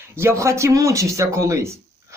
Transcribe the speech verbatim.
Я в хаті мучився колись.